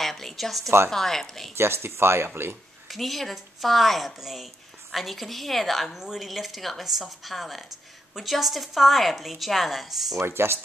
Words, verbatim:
Justifiably. Justifiably. Justifiably. Can you hear the fiably? And you can hear that I'm really lifting up my soft palate. We're justifiably jealous. We're just